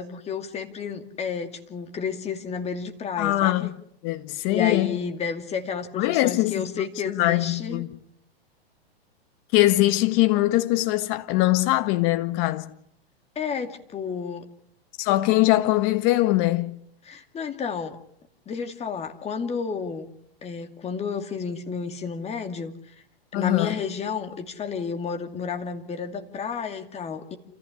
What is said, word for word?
porque eu sempre, é, tipo, cresci assim na beira de praia, sabe? Ah, deve E ser. aí deve ser aquelas Conheço profissões que eu esses sei que profissionais, existe. assim, que existe que muitas pessoas sa- não sabem, né, no caso. É, tipo. Só quem já conviveu, né? Não, então, deixa eu te falar. Quando, é, quando eu fiz o ens- meu ensino médio, na minha Aham. região, eu te falei, eu moro, morava na beira da praia e tal.